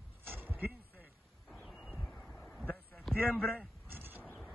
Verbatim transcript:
quince de septiembre